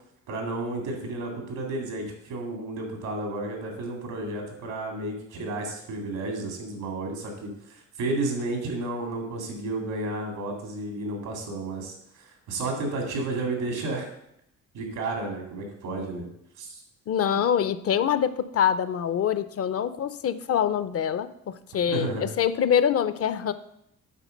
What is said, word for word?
para não interferir na cultura deles. Aí tipo, tinha um, um deputado agora que até fez um projeto para meio que tirar esses privilégios assim, dos maoris, só que felizmente não, não conseguiu ganhar votos e, e não passou, mas só a tentativa já me deixa de cara, né? Como é que pode, né? Não, e tem uma deputada maori que eu não consigo falar o nome dela, porque eu sei o primeiro nome, que é Han.